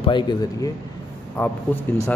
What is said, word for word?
उपाय के ज़रिए आपको उस इंसान